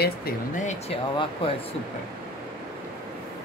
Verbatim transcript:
Jeste ili neće, ovako je super.